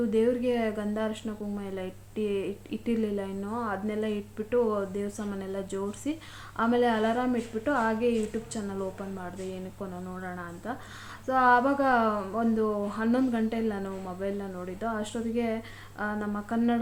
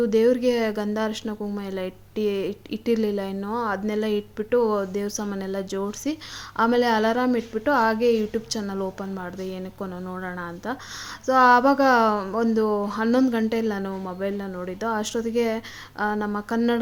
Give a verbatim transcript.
ದೇವ್ರಿಗೆ ಗಂಧ ಅರಿಶಿನ ಕುಂಕುಮ ಎಲ್ಲ ಇಟ್ಟು ಇಟ್ಟಿರಲಿಲ್ಲ ಇನ್ನೂ. ಅದನ್ನೆಲ್ಲ ಇಟ್ಬಿಟ್ಟು ದೇವ್ರ ಸಾಮಾನೆಲ್ಲ ಜೋಡಿಸಿ ಆಮೇಲೆ ಅಲಾರಾಮ್ ಇಟ್ಬಿಟ್ಟು ಹಾಗೆ ಯೂಟ್ಯೂಬ್ ಚಾನಲ್ ಓಪನ್ ಮಾಡಿದೆ, ಏನಕ್ಕೋ ನೋಡೋಣ ಅಂತ. ಸೊ ಆವಾಗ ಒಂದು ಹನ್ನೊಂದು ಗಂಟೆಯಲ್ಲಿ ನಾನು ಮೊಬೈಲ್ನ ನೋಡಿದ್ದು. ಅಷ್ಟೊತ್ತಿಗೆ ನಮ್ಮ ಕನ್ನಡ